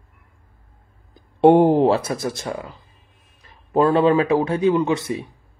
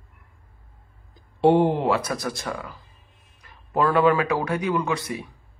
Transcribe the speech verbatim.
ও আচ্ছা আচ্ছা আচ্ছা, পনেরো নাম্বার ম্যাটটা উঠাই দিয়ে ভুল করছি।